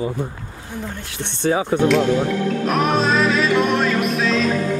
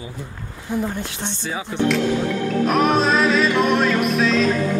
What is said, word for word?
Nog niet. Nog niet. Het is ja,